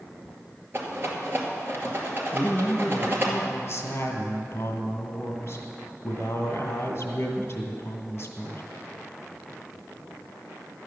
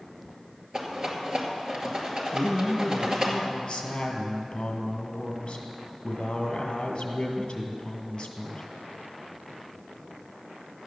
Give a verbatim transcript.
We sat in on our oars, with our eyes riveted upon the sport.